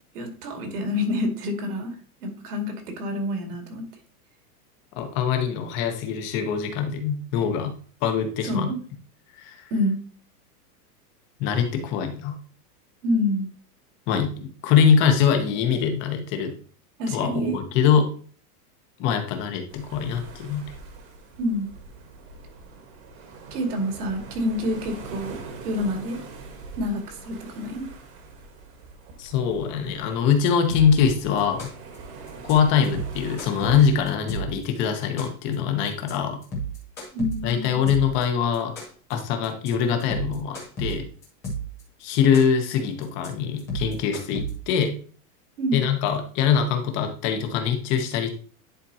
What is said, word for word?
やったみたいなみんな言ってるから、やっぱ感覚って変わるもんやなと思って。あ, あまりの早すぎる集合時間で脳がバグってしまう。うん。慣れって怖いな。うん。まあこれに関してはいい意味で慣れてるとは思うけど、まあやっぱ慣れって怖いなっていうね。うん。ケイタもさ、研究結構夜まで長くするとかないの？そうやね。あのうちの研究室はコアタイムっていう、その何時から何時までいてくださいよっていうのがないから、だいたい俺の場合は朝が夜型やるのもあって、昼過ぎとかに研究室行って、でなんかやらなあかんことあったりとか熱中したり